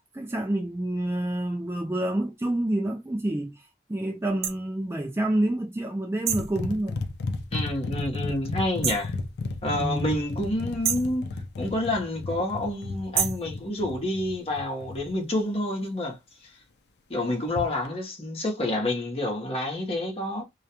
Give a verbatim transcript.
Khách sạn mình ờ, vừa vừa mức trung thì nó cũng chỉ ừ, tầm bảy trăm đến một triệu một đêm là cùng thôi. Ừ, ừ, ừ, hay nhỉ. Ờ, mình cũng cũng có lần có ông anh mình cũng rủ đi vào đến miền Trung thôi, nhưng mà kiểu mình cũng lo lắng cho s- sức khỏe mình, kiểu lái như thế có